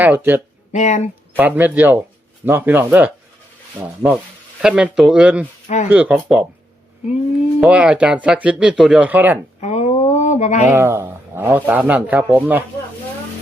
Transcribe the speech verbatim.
เก้าเจ็ดแม่นฟันเม็ดเดียวเนาะพี่น้องเด้ออ่านอกถ้าแม่นตัวอื่นคือของปลอมเพราะว่าอาจารย์ศักดิ์สิทธิ์มีตัวเดียวเท่านั้นโอ้บ่บ่อ่าเอาตามนั้นครับผมเนาะ